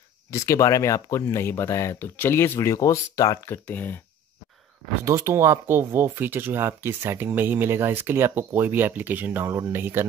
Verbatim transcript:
जिसके बारे में आपको नहीं बताया। तो चलिए इस वीडियो को स्टार्ट करते हैं। दोस्तों आपको वो फीचर जो है आपकी सेटिंग में ही मिलेगा। इसके लिए आपको कोई भी एप्लीकेशन डाउनलोड नहीं करना।